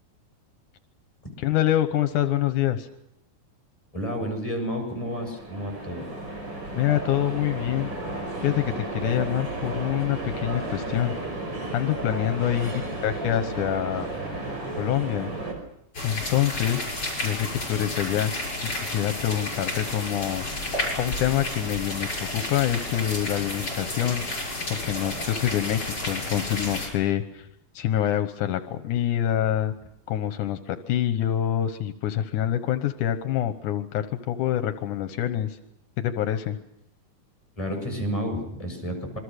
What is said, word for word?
¿Qué onda, Leo? ¿Cómo estás? Buenos días. Hola, buenos días, Mau. ¿Cómo vas? ¿Cómo va todo? Mira, todo muy bien. Fíjate que te quería llamar por una pequeña cuestión. Ando planeando ahí un viaje hacia Colombia. Entonces, ya sé que tú eres allá y quisiera preguntarte cómo un tema que medio me preocupa es eh, la alimentación, porque no, yo soy de México, entonces no sé si me vaya a gustar la comida, cómo son los platillos, y pues al final de cuentas quería como preguntarte un poco de recomendaciones. ¿Qué te parece? Claro que sí, Mau. Estoy acá